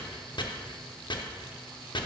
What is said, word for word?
(no speech)